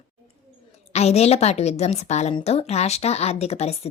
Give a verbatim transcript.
ఐదేళ్ల పాటు విధ్వంస పాలనతో రాష్ట్ర ఆర్థిక పరిస్థితి